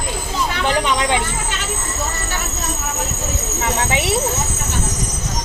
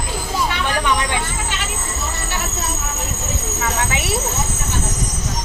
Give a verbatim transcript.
বলো মামার বাড়ি। মামা বাড়ি